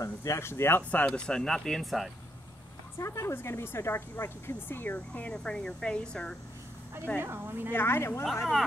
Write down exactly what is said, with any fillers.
It's actually the outside of the sun, not the inside. So I thought it was going to be so dark, like you couldn't see your hand in front of your face, or. I didn't but, know. I mean, I yeah, I didn't. Well, ah. I didn't